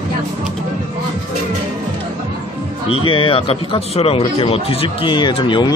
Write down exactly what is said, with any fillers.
이게 아까 피카츄처럼 그렇게 뭐 뒤집기에 좀 용이